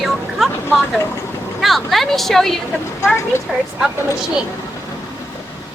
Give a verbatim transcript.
Your cup model. Now let me show you the parameters of the machine.